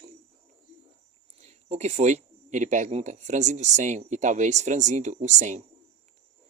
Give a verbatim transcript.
O que foi? Ele pergunta, franzindo o senho e talvez franzindo o senho.